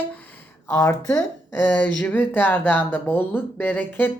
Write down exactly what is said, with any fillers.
Artı e, Jüpiter'den de bolluk, bereket